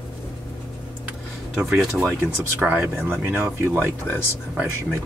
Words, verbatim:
Don't forget to like and subscribe, and let me know if you liked this, if I should make